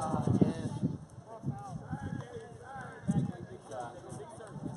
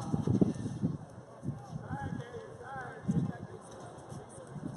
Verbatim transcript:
Oh, yeah.